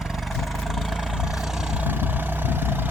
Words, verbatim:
(no speech)